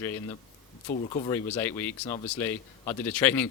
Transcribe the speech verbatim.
and the full recovery was eight weeks. And obviously I did a training